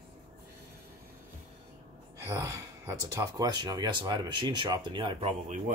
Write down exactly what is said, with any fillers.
That's a tough question. I guess if I had a machine shop, then yeah, I probably would.